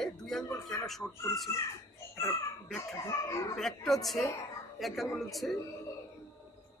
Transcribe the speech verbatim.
দুই আঙ্গুল কেন শর্ট করেছিল এটা ব্যাখ্যা দিই। একটা হচ্ছে এক আঙ্গুল হচ্ছে